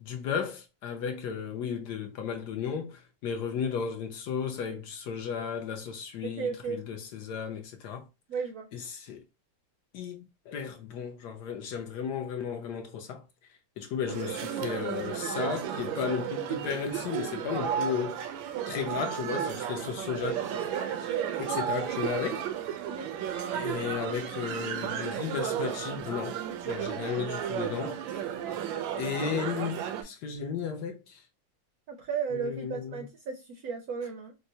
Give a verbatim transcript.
Du bœuf avec, euh, oui, de, pas mal d'oignons, mais revenu dans une sauce avec du soja, de la sauce Ok, huître, huile ok. de sésame, et cetera. Ouais, je vois. Et c'est hyper bon. Genre, vra- j'aime vraiment, vraiment, vraiment trop ça. Et du coup, ben, je me suis fait euh, ça, qui est pas non plus hyper healthy, mais c'est pas non plus euh, très gras, tu vois. C'est juste les sauces soja, et cetera que tu mets avec. Et avec euh, du riz basmati blanc. Genre, j'ai rien mis du tout dedans. Et qu'est-ce que j'ai mis avec? Après, euh, le riz Hum, basmati, ça suffit à soi-même, hein.